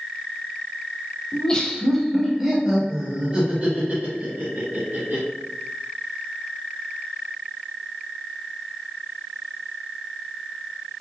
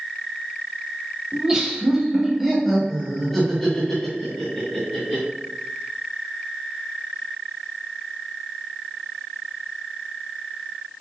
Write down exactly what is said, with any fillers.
(no speech)